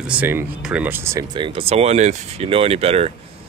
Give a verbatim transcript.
The same, pretty much the same thing. But someone, if you know any better,